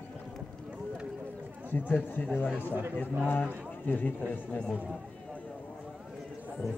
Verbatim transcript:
třicet tři devadesát jedna, čtyři trestné body.